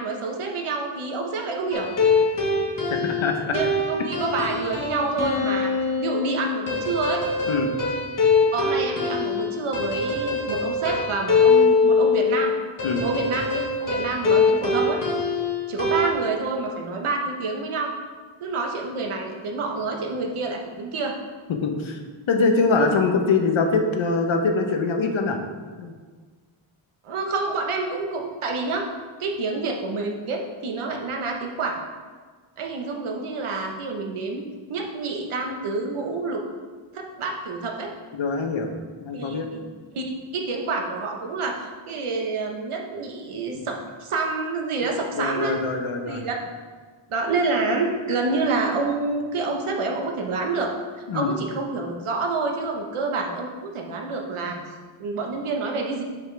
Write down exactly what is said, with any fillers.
Nói xấu sếp với nhau, ý ông sếp ấy không hiểu. Nên công ty có vài người với nhau thôi mà. Ví dụ đi ăn một bữa trưa ấy. Ừ. Hôm nay em đi ăn một bữa trưa với một ông sếp và một ông, một ông Việt Nam. Ừ. Một ông Việt Nam, ông Việt Nam nói tiếng phổ thông ấy. Chỉ có ba người thôi mà phải nói ba thứ tiếng với nhau. Cứ nói chuyện với người này tiếng nọ, nói chuyện với người kia lại tiếng kia. Thế chứ bảo là trong công ty thì giao tiếp giao tiếp nói chuyện với nhau ít lắm à? Không, bọn em cũng, cũng tại vì nhá, cái tiếng Việt của mình ấy, thì nó lại na ná tiếng Quảng. Anh hình dung giống như là khi mà mình đếm nhất nhị tam tứ ngũ lục thất bát cửu thập ấy. Rồi anh hiểu, anh có biết. Thì cái tiếng Quảng của họ cũng là cái nhất nhị sập xăm gì đó, sập xám á. Rồi, rồi, rồi, gì đó. Đó nên là gần như là ông cái ông sếp của em cũng có thể đoán được. Ừ. Ông chỉ không hiểu được rõ thôi chứ không cơ bản ông cũng có thể đoán được là bọn nhân viên nói về cái gì.